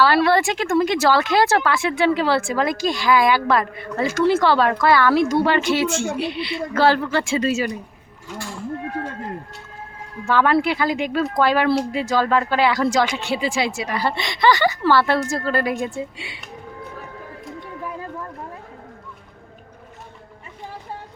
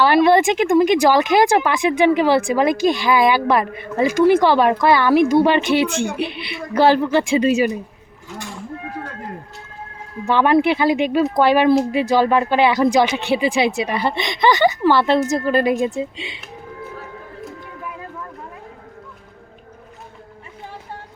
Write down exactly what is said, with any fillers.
আওয়ান বলছে কি তুমি কি জল খেয়েছো? পাশের জনকে বলছে, বলে কি হ্যাঁ একবার। বলে তুমি কবার? কয় আমি দুবার খেয়েছি। গল্প করছে দুইজনে। বাবানকে খালি দেখবে কয়বার মুখ দিয়ে জল বার করে, এখন জলটা খেতে চাইছে না, মাথা উঁচু করে রেখেছে।